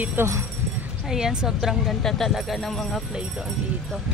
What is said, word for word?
Dito, ayan, sobrang ganda talaga ng mga playground dito.